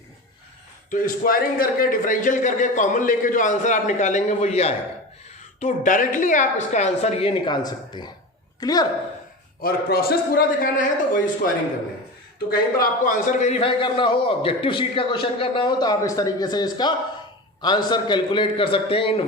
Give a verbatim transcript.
तो स्क्वायरिंग करके, डिफरेंशियल करके, कॉमन लेके जो आंसर आप निकालेंगे वो ये आएगा। तो डायरेक्टली आप इसका आंसर ये निकाल सकते हैं। क्लियर? और प्रोसेस पूरा दिखाना है तो वही स्क्वायरिंग करना है। तो कहीं पर आपको आंसर वेरीफाई करना हो, ऑब्जेक्टिव शीट का क्वेश्चन करना हो, तो आप इस तरीके से इसका आंसर कैलकुलेट कर सकते हैं इन